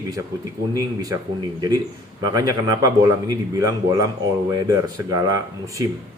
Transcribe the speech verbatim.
bisa putih kuning, bisa kuning. Jadi makanya kenapa bolam ini dibilang bolam all weather, segala musim.